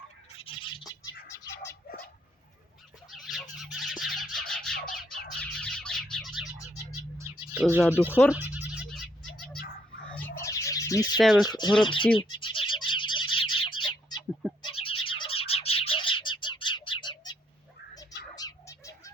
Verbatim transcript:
Позаду хор місцевих горобців.